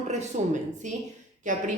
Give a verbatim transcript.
resumen, ¿sí? Que a